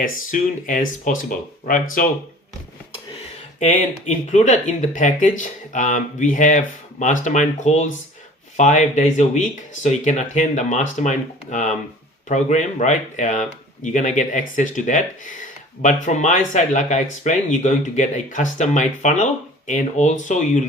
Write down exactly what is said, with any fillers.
as soon as possible, right? So, and included in the package, um, we have mastermind calls five days a week, so you can attend the mastermind um, program, right? Uh, you're gonna get access to that. But from my side, like I explained, you're going to get a custom made funnel, and also you'll